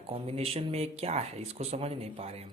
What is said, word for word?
Combination में क्या है इसको समझ नहीं पा रहे हैं हम।